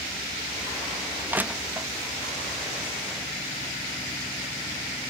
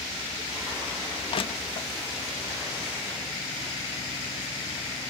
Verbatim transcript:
(no speech)